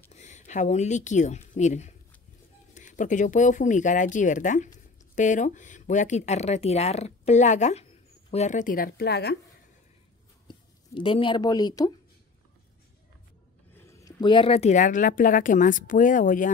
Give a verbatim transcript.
jabón líquido, miren. Porque yo puedo fumigar allí, ¿verdad? Pero voy a, a retirar plaga, voy a retirar plaga de mi arbolito. Voy a retirar la plaga que más pueda, voy a